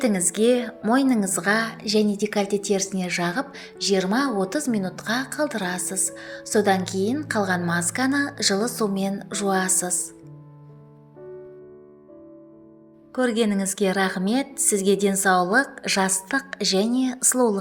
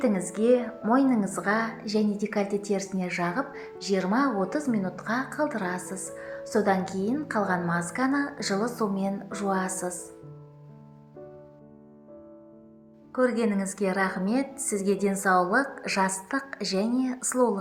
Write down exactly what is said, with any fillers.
бетіңізге, мойныңызға және декольте терісіне жағып жиырма отыз минутқа қалдырасыз. Содан кейін қалған масканы жылы сумен жуасыз. Көргеніңізге рахмет. Сізге денсаулық, жастық және сұлулық